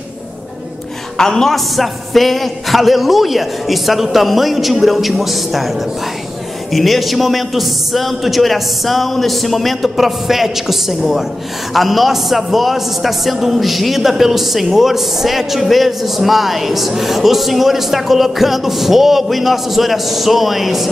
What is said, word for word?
A nossa fé, aleluia, está do tamanho de um grão de mostarda, Pai. E neste momento santo de oração, nesse momento profético, Senhor, a nossa voz está sendo ungida pelo Senhor sete vezes mais. O Senhor está colocando fogo em nossas orações.